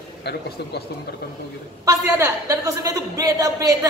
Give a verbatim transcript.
Ada kostum-kostum tertentu gitu? Pasti ada, dan kostumnya itu beda-beda.